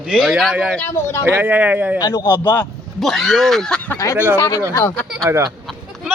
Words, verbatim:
Di, oh, yeah, yeah. Una mo, una mo. Ay, ay, ay, ay, ay. Ano ka ba? Yun. Ay, di sa akin ito. Ano?